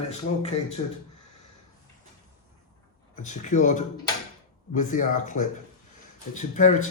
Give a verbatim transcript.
It's located and secured with the R-clip. It's imperative